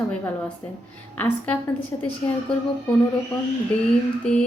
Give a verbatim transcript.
সবাই ভালো আছেন। আজকে আপনাদের সাথে শেয়ার করব কোনো রকম ডিম তেল